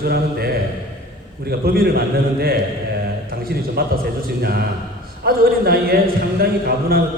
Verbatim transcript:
하는데 우리가 법인을 만드는데 에, 당신이 좀 맡아서 해줄 수 있냐. 아주 어린 나이에 상당히 가분한